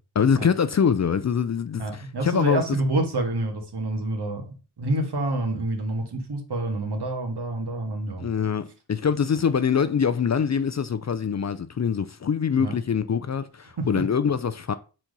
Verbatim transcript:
Aber das gehört dazu, so. Also, das, Ja, ich erst habe so der aber auch erste das. Geburtstag irgendwie, das, und dann sind wir da hingefahren und dann irgendwie dann nochmal zum Fußball und dann nochmal da und da und da und dann, ja. Ja, ich glaube, das ist so bei den Leuten, die auf dem Land leben, ist das so quasi normal. So, tu den so früh wie Ja. möglich in einen Go-Kart oder in irgendwas, was fa